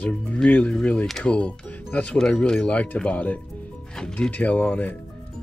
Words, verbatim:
They're really, really cool. That's what I really liked about it. The detail on it